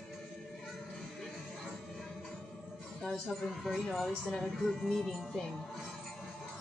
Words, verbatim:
I was hoping for, you know, at least another group meeting thing.